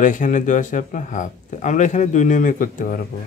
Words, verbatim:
এখানে দেওয়া আছে আপনার হাফ। আমরা এখানে দুই নিয়মে করতে পারবো।